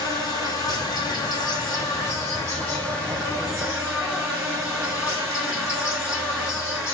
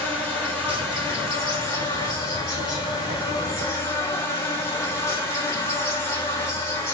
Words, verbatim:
(no speech)